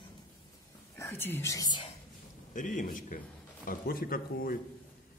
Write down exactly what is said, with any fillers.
Хочу ешить. Римочка, а кофе какой?